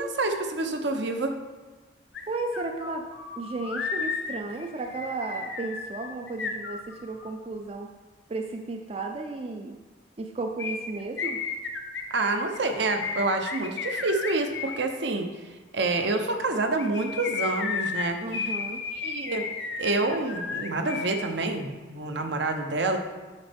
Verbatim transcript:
Mensagem pra saber se eu tô viva. Ué, será que ela... Gente, que estranho. Será que ela pensou alguma coisa de você, tirou conclusão precipitada e, e ficou por isso mesmo? Ah, não sei. É, eu acho muito difícil isso, porque assim, é, eu sou casada há muitos anos, né? Uhum. E eu, nada a ver também, o namorado dela.